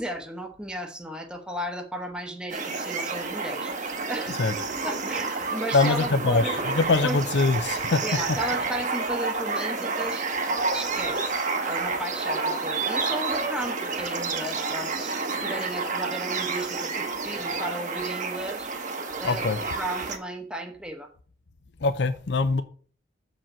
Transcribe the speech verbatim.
dizer, eu não a conheço, não é? Estou a falar da forma mais genérica possível para as mulheres. Certo. Mas não, mas é capaz, é capaz de acontecer isso. Se elas parecem coisas românticas, esquece. É uma paixão. E só usa pronto, porque as mulheres, pronto, se tiverem essa barreira linguística que precisam para ouvir em inglês, okay. O Crown também está incrível. Ok, não.